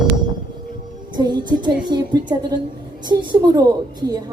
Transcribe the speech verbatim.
저희 지천시 불자들은 진심으로 기해합니다.